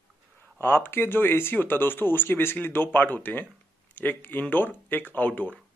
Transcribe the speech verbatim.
आपके जो एसी होता है दोस्तों, उसके बेसिकली दो पार्ट होते हैं, एक इंडोर एक आउटडोर।